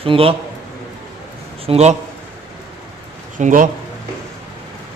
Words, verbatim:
순거 순거 순거